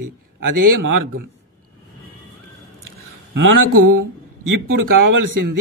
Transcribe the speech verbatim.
అదే మార్గం. మనకు ఇప్పుడు కావాల్సింది